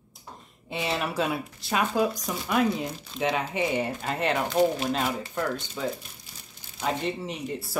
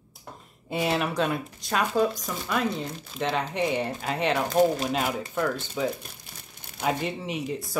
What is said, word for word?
And I'm going to chop up some onion that I had. I had a whole one out at first, but I didn't need it. So